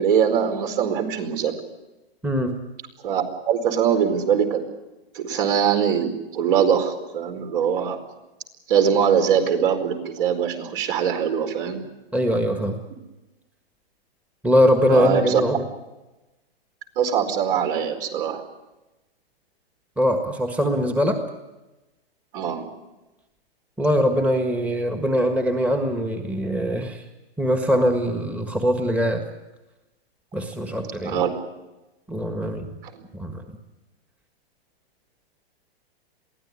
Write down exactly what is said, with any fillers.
ليه انا اصلا ما بحبش المسابقه. امم. فثالثه ثانوي بالنسبه لي كانت سنه يعني كلها ضغط، فاهم اللي هو لازم اقعد اذاكر بقى كل الكتاب عشان اخش حاجه حلوه، فاهم. ايوه ايوه فاهم. والله ربنا يعيننا جميعا. فبصراحه اصعب سنه عليا بصراحه. اه اصعب سنه بالنسبه لك. اه. والله ربنا ي... ربنا يعيننا جميعا وي... ويوفقنا الخطوات اللي جايه، بس مش اكتر يعني. آه. اللهم امين. اللهم آمين.